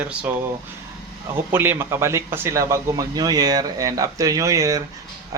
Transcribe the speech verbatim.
So hopefully makabalik pa sila bago mag New Year, and after New Year